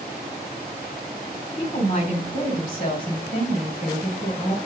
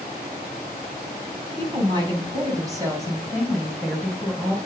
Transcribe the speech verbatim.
People might employ themselves in family affair before all